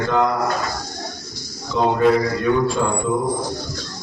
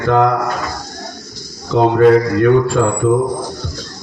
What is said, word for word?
comrade news चाहतो